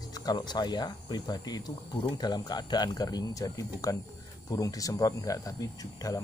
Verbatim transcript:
kalau saya pribadi itu burung dalam keadaan kering, jadi bukan burung disemprot enggak, tapi dalam